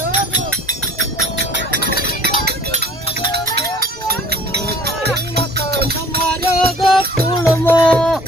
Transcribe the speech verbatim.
તમારા ગોકુળમાં